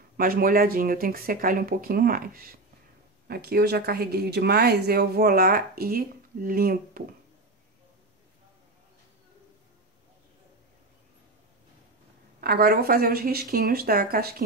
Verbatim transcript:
mais molhadinho, eu tenho que secar ele um pouquinho mais. Aqui eu já carreguei demais, eu vou lá e limpo. Agora eu vou fazer os risquinhos da casquinha.